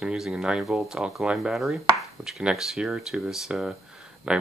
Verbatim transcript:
I'm using a nine volt alkaline battery, which connects here to this uh,